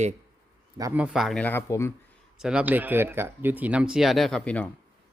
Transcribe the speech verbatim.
เลขดับมาฝากนี่แหละครับผมสำหรับเลขเกิดกับอยู่ที่น้ำเชี่ยเด้อครับพี่น้อง